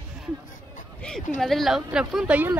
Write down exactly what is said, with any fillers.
Mi madre en la otra punta, yo en la